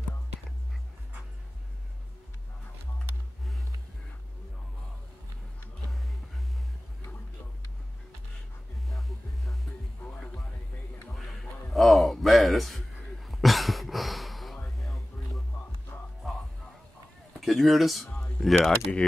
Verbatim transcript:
Oh man, this. Can you hear this? Yeah, I can hear.